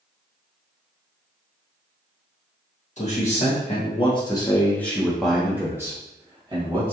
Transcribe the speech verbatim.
So she sent at once to say she would buy the dress, and what